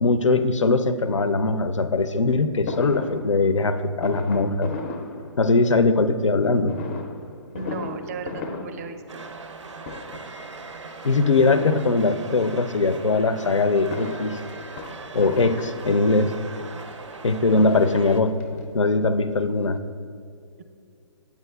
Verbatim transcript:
mucho y solo se enfermaban las monjas. O sea, apareció un virus que solo le, les afectaba a las monjas. No sé si sabes de cuál te estoy hablando. No, la verdad no me lo he visto. Y si tuviera que recomendarte otra, sería toda la saga de X, o X en inglés, este donde aparece Miyagi. No sé si te has visto alguna.